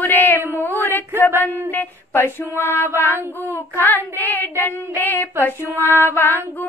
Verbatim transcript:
पूरे मूर्ख बंदे पशुआं वांगू खांदे डंडे, पशुआं वांगू